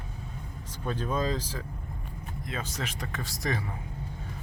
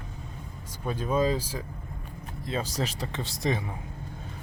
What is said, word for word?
Сподіваюся, я все ж таки встигну